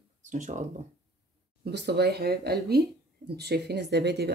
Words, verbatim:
ان شاء الله. بصوا بقى يا حبايب قلبي، انتوا شايفين الزبادي بقى